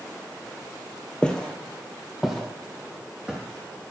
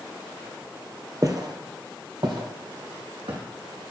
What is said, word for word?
(no speech)